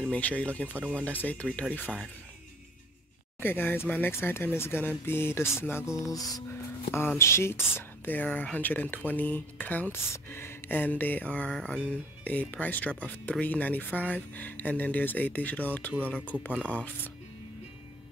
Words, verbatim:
And make sure you're looking for the one that say three thirty-five. Okay guys, my next item is gonna be the Snuggles um, sheets. They are one hundred twenty counts and they are on a price drop of three ninety-five, and then there's a digital two dollar coupon off.